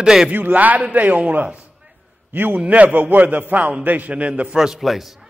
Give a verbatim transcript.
Today, if you lie today on us, you never were the foundation in the first place.